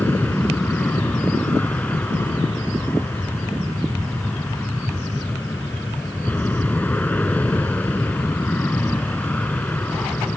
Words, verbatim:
(no speech)